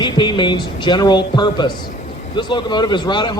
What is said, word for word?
P P means general purpose. This locomotive is right at home.